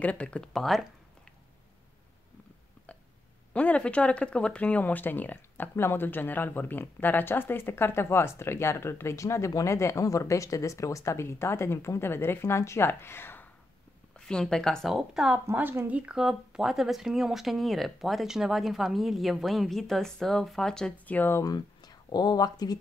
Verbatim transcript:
negre pe cât par. Unele fecioare cred că vor primi o moștenire, acum la modul general vorbind, dar aceasta este cartea voastră, iar Regina de Monede îmi vorbește despre o stabilitate din punct de vedere financiar. Fiind pe casa opta, m-aș gândi că poate veți primi o moștenire, poate cineva din familie vă invită să faceți uh, o activitate